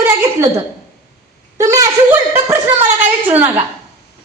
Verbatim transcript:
घेतलं तर तुम्ही असे उलट प्रश्न मला काय विचारू नका.